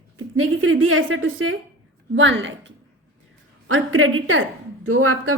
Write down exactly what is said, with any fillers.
कितने की खरीदी एसेट उससे, वन लाख की। और क्रेडिटर जो आपका